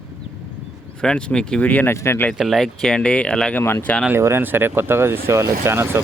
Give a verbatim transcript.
Friends మీకు ఈ video నచ్చినట్లయితే లైక్ చేయండి. అలాగే మన ఛానల్ ఎవరైనా సరే కొత్తగా చూసేవాళ్ళు ఛానల్